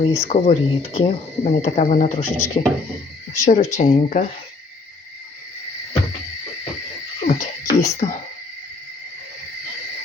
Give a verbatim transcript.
І сковорідки. У мене така вона трошечки широченька. От тісто.